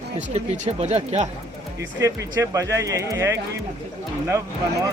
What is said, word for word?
इसके पीछे वजह क्या है? इसके पीछे वजह यही है कि नव मनोहर